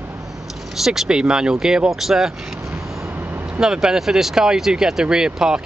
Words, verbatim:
Six-speed manual gearbox there. Another benefit of this car, you do get the rear parking